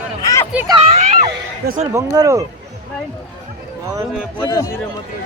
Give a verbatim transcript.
Asik kan? Besar bonggaru.